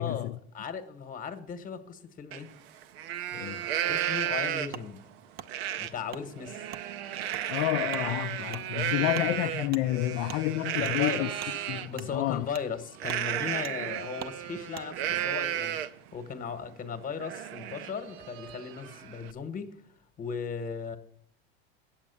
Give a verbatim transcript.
جاهز. اه عارف، هو عارف ده شبه قصة فيلم ايه؟ اسمه اي ام ليجند، بتاع ويل سميث. اه اه عارف عارف، بس ده ساعتها كان بيبقى حاجة نط كان البيت. فيروس، بس هو كان اه فيروس، كان مدينة. هو ما صحيش لا نفسه، بس هو يعني هو كان ع- كان فيروس انتشر، خ- بيخلي الناس بقت زومبي. و